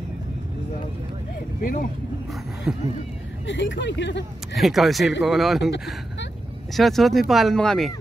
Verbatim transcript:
Pilipino. Ikaw, Ikaw, Silko. Ano, anong... Sulat-sulat mo yung pangalan mo kami.